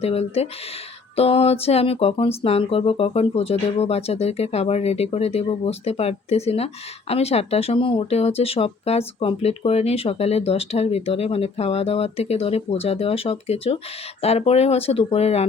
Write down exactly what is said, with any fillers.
বলতে বলতে তো হচ্ছে আমি কখন স্নান করব, কখন পুজো দেব, বাচ্চাদেরকে খাবার রেডি করে দেব বুঝতে পারতেছি না। আমি সাতটার সময় উঠে হচ্ছে সব কাজ কমপ্লিট করে নিই সকালে দশটার ভিতরে, মানে খাওয়া দাওয়ার থেকে ধরে পূজা দেওয়া সব কিছু। তারপরে হচ্ছে দুপুরে রান্না